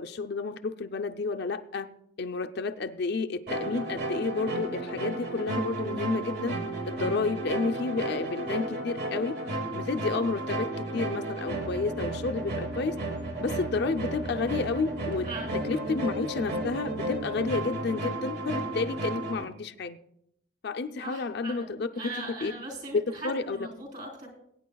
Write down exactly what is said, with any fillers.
الشغل ده مطلوب في البلد دي والّا لأ، المرتبات قد إيه، التأمين قد إيه برضه، الحاجات دي كلّها برضه مهمة جدًا، الضرايب لإن في ب بلدان كتير أوي بتدّي آه مرتبات كتير مثلًا أو كويسة والشغل بيبقى كويس، بس الضرايب بتبقى غالية أوي، وتكلفة المعيشة نفسها بتبقى غالية جدًا، جدًا، فبالتالي كإنِّك ما عملتيش حاجة، فأنتِ حاولي على قد ما تقدري إن أنتِ تبقي أنا بس يمكن حاسة بتختاري إني أولوياتِك. مضغوطة أكتر